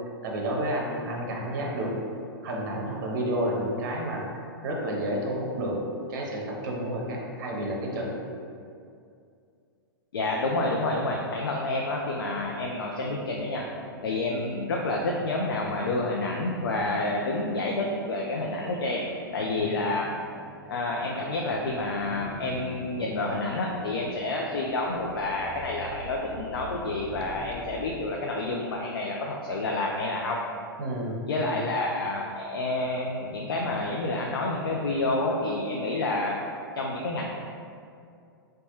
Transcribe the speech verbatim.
Tại vì đối với anh á, anh cảm giác được hình ảnh hoặc là video là những cái mà rất là dễ thu hút được cái sự tập trung của người khác thay vì là cái chữ. Dạ đúng rồi, đúng rồi, đúng rồi. Bản thân em á, khi mà em ngồi xem thuyết trình đó nha, thì em rất là thích nhóm nào mà đưa hình ảnh và đứng giải thích về cái hình ảnh đó cho em. Tại vì là à, em cảm giác là khi mà em nhìn vào hình ảnh á, thì em sẽ suy đoán được là cái này là bạn đó định nói cái gì, và em sẽ biết được là cái nội dung bạn này là có thật sự là làm hay là không. Ừ. Với lại là e, những cái mà giống như là anh nói, những cái video á, thì em nghĩ là trong những cái ngành